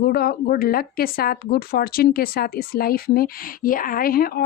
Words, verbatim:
good good luck के साथ, good Fortune के साथ इस लाइफ में ये आए हैं और